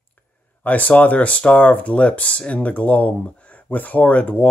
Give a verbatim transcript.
I saw their starved lips in the gloam, with horrid warmth